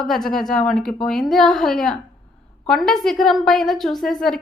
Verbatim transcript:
గజగజ వణికిపోయింది అహల్య. కొండ శిఖరం పైన చూసేసరికి